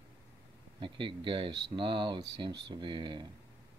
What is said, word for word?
Okay guys, now it seems to be